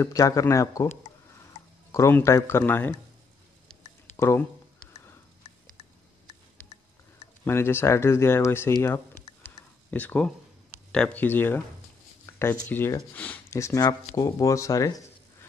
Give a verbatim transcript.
क्या करना है आपको, क्रोम टाइप करना है, क्रोम। मैंने जैसा एड्रेस दिया है वैसे ही आप इसको टाइप कीजिएगा टाइप कीजिएगा इसमें आपको बहुत सारे